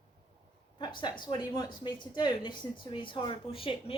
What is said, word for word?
Perhaps that's what he wants me to do, listen to his horrible shit music.